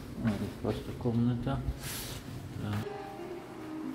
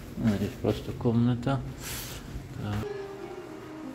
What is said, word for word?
Здесь просто комната.